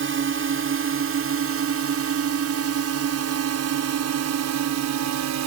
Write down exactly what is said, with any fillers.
(no speech)